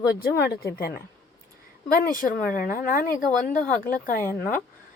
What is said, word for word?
ಗೊಜ್ಜು ಮಾಡುತ್ತಿದ್ದೇನೆ. ಬನ್ನಿ ಶುರು ಮಾಡೋಣ. ನಾನೀಗ ಒಂದು ಹಾಗಲಕಾಯನ್ನು